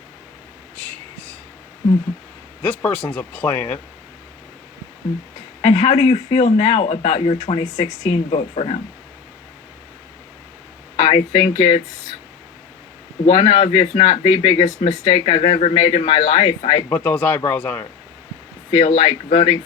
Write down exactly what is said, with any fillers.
Jeez. Mm-hmm. This person's a plant. Mm-hmm. And how do you feel now about your twenty sixteen vote for him? I think it's one of, if not the biggest mistake I've ever made in my life. I But those eyebrows aren't. Feel like voting